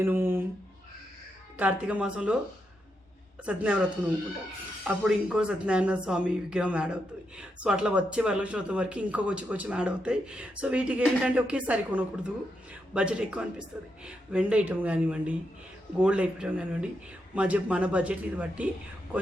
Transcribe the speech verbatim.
నేను కార్తీక మాసంలో సత్యనారాయణ వ్రతం అనుకుంటాను. అప్పుడు ఇంకో సత్యనారాయణ స్వామి విగ్రహం యాడ్ అవుతుంది. సో అట్లా వచ్చే వరలక్ష్మి వ్రతం వరకు ఇంకో కొంచెం కొంచెం యాడ్ అవుతాయి. సో వీటికి ఏంటంటే ఒకేసారి కొనకూడదు, బడ్జెట్ ఎక్కువ అనిపిస్తుంది. వెండి ఐటమ్ కానివ్వండి, గోల్డ్ ఐటమ్ కానివ్వండి, మా మన బడ్జెట్ని బట్టి